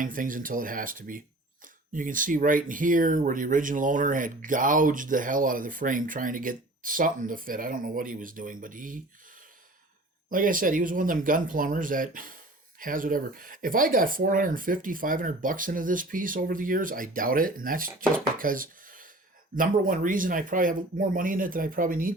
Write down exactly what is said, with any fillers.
things until it has to be. You can see right in here where the original owner had gouged the hell out of the frame trying to get something to fit. I don't know what he was doing, but he, like I said, he was one of them gun plumbers that has whatever. If I got four hundred fifty, five hundred bucks into this piece over the years, I doubt it. And that's just because, number one reason, I probably have more money in it than I probably need